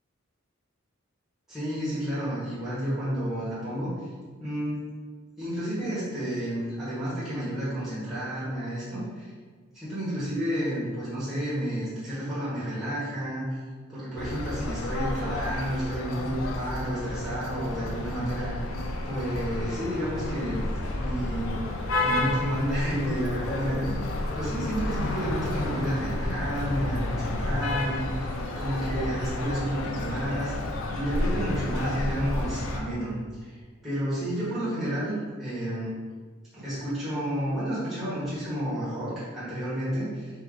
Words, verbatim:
Sí, sí, claro. Igual yo cuando la pongo, mm, inclusive este, además de que me ayuda a concentrarme a esto, siento que inclusive, pues no sé, me, de cierta forma me relaja, porque por ejemplo, si estoy trabajando, estoy muy ocupado, estresado o de alguna manera, pues sí, digamos que mi, mi mente no anda en el mejor ánimo, pues sí, siento que ese tipo de música me ayuda a relajarme, a concentrarme, como que respiras un poquito más y el día mucho más, ya digamos, ameno. Pero sí, yo por lo general, em, escucho, bueno, escuchaba muchísimo rock anteriormente,